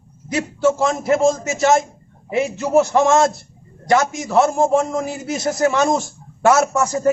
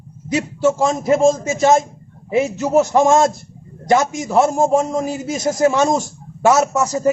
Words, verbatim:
দীপ্ত কণ্ঠে বলতে চাই, এই যুব সমাজ জাতি ধর্ম বর্ণ নির্বিশেষে মানুষ তার পাশে থেকে